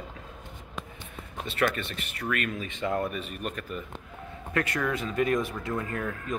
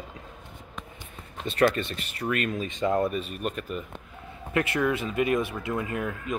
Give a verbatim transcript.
This truck is extremely solid. As you look at the pictures and the videos we're doing here, you'll